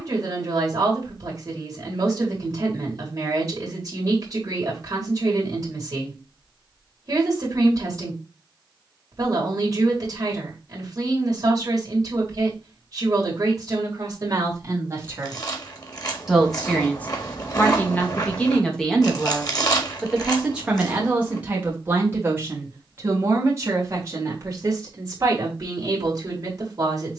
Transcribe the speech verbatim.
that underlies all the perplexities and most of the contentment of marriage is its unique degree of concentrated intimacy. Here the supreme testing. Bella only drew it the tighter, and flinging the sorceress into a pit, she rolled a great stone across the mouth and left her. Dull experience, marking not the beginning of the end of love, but the passage from an adolescent type of blind devotion to a more mature affection that persists in spite of being able to admit the flaws it